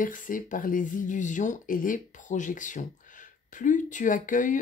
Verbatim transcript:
bercé par les illusions et les projections. Plus tu accueilles